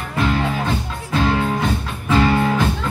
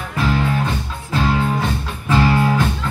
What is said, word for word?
(no speech)